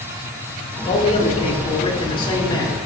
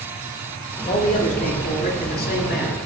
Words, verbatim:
All the others came forward in the same manner.